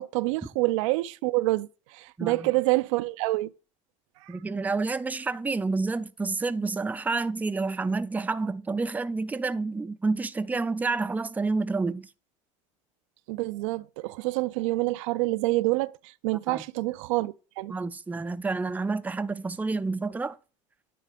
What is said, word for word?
الطبيخ والعيش والرز، ده آه. كده زي الفل أوي. لكن الأولاد مش حابينه بالذات في الصيف بصراحة. انت لو حملتي حبة طبيخ قد كده كنتش تاكليها وانت قاعدة، خلاص تاني يوم اترمت. بالضبط، خصوصًا في اليومين الحر اللي زي دُولة، ما اه ينفعش طبيخ خالص يعني. خالص، لا لا فعلا. أنا عملت حبة فاصوليا من فترة،